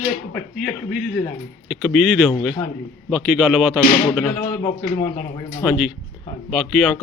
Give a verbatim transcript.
ਇੱਕ ਪੱਚੀ ਇੱਕ ਵੀਹ ਦੀ ਦੇ ਦਾਂਗੇ। ਇੱਕ ਵੀਹ ਦੀ ਦੇਵੋਗੇ? ਹਾਂਜੀ। ਬਾਕੀ ਗੱਲਬਾਤ ਅਗਲਾ ਤੁਹਾਡੇ ਨਾਲ ਗੱਲਬਾਤ ਮੌਕੇ ਤੇ ਮਾਨਦਾਨ ਹੋ ਜਾਂਦਾ। ਹਾਂਜੀ। ਬਾਕੀ ਅੰਕ